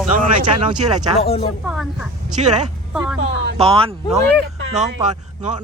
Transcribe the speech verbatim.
น้องอะไรจ๊ะน้องชื่ออะไรจ๊ะชื่อปอนค่ะชื่ออะไรปอนปอนน้องน้องปอนเงาะ